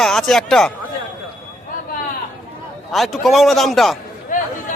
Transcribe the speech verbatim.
আছে একটা, আর একটু কমাও না দামটা।